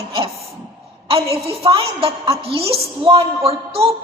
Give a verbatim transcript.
F. And if we find that at least one or two